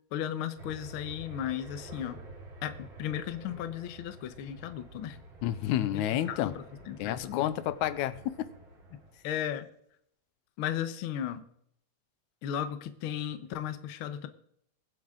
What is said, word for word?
olhando umas coisas aí, mas assim, ó. É, primeiro que a gente não pode desistir das coisas, que a gente é adulto, né? Uhum, Tem que é, pagar então. pra Tem sustentar e as tudo mais. contas pra pagar. É, mas assim, ó. E logo que tem, tá mais puxado.